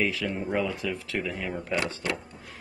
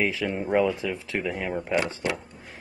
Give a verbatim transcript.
relative to the hammer pedestal.